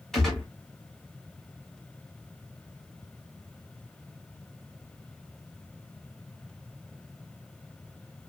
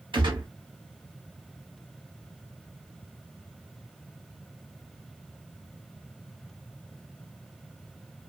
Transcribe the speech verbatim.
(no speech)